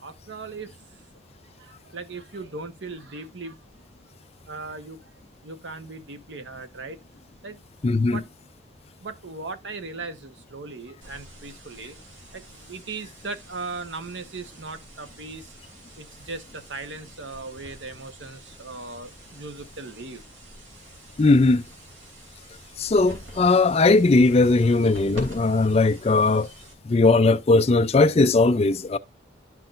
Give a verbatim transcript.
After all, if like if you don't feel deeply, uh, you you can't be deeply hurt, right? Like, Mm-hmm. but but what I realized slowly and peacefully, like it is that uh, numbness is not a peace. It's just a silence uh, where the emotions uh, used to live. Mm-hmm. So uh, I believe as a human, you know, uh, like uh, we all have personal choices always. Uh,